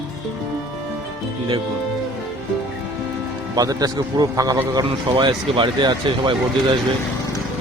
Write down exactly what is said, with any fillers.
দেখুন বাজারটা আজকে পুরো ফাঁকা ফাঁকা, কারণ সবাই আজকে বাড়িতে আছে, সবাই বর্ধিতে আসবে।